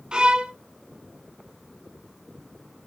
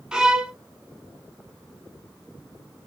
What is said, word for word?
(no speech)